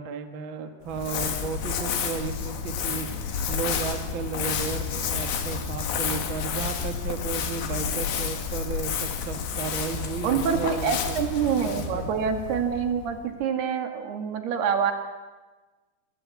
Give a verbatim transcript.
Time है। बहुत ही कुछ इसमें लोग आजकल अवेयरनेस अपने काम को लेकर जहाँ तक है वो भी बाइकर के ऊपर सख्त कार्रवाई हुई उन पर कोई एक्शन ही नहीं हुआ, कोई एक्शन नहीं हुआ, किसी ने मतलब आवाज